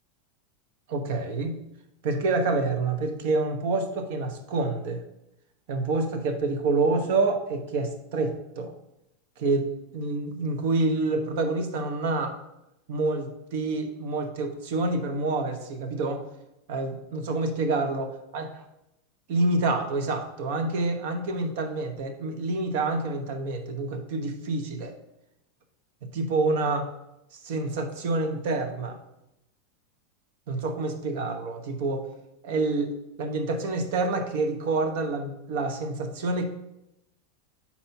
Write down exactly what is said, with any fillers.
Ok, perché la caverna? Perché è un posto che nasconde, è un posto che è pericoloso e che è stretto, che- in, in cui il protagonista non ha molti- molte opzioni per muoversi, capito? Eh, non so come spiegarlo. Ah, limitato, esatto, anche, anche mentalmente, limita anche mentalmente, dunque è più difficile, è tipo una sensazione interna, non so come spiegarlo, tipo è il- l'ambientazione esterna che ricorda la, la sensazione